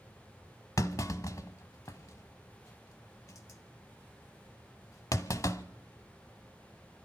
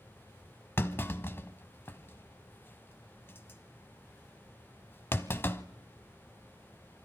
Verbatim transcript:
(no speech)